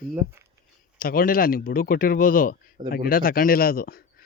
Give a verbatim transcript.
ಇಲ್ಲ ತಗೊಂಡಿಲ್ಲ, ನೀವು ಬುಡ ಕೊಟ್ಟಿರ್ಬೋದು, ಗಿಡ ತಗೊಂಡಿಲ್ಲ ಅದು.